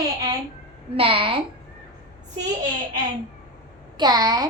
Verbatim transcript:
A N man, C A N can,